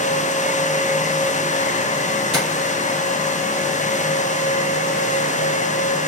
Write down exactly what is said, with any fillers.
(no speech)